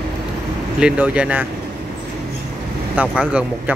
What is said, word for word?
Lindojana tầm khoảng gần một trăm